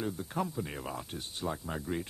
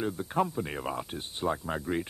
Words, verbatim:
The company of artists like Magritte